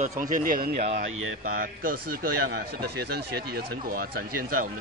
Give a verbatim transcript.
重庆猎人鸟啊，也把各式各样啊这个学生学习的成果啊展现在我们的